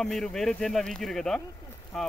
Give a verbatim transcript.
మీరు వేరే చేనులో వీకిరు కదా